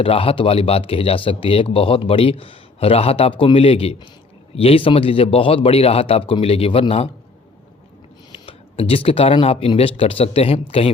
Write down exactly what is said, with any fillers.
राहत वाली बात कही जा सकती है। एक बहुत बड़ी राहत आपको मिलेगी, यही समझ लीजिए, बहुत बड़ी राहत आपको मिलेगी, वरना जिसके कारण आप इन्वेस्ट कर सकते हैं कहीं